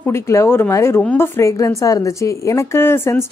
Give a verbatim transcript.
பிடிக்கல. ஒரு மாதிரி ரொம்ப ஃப்ரேக்ரன்ஸாக இருந்துச்சு. எனக்கு சென்சிட்டிவ்